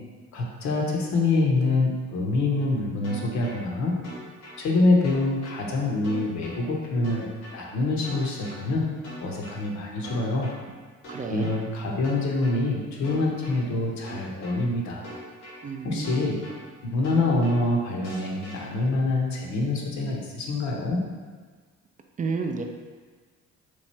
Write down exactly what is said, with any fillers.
각자 책상 위에 있는 의미 있는 물건을 소개하거나 최근에 배운 가장 의미 외국어 표현을 나누는 식으로 시작하면 어색함이 많이 줄어요. 그래. 이런 가벼운 질문이 조용한 팀에도 잘 어울립니다. 음. 혹시 문화나 언어와 관련해 나눌 만한 재미있는 소재가 있으신가요? 음, 예.